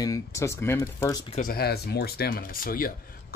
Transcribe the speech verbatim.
in Tusk Commandment first because it has more stamina. So yeah.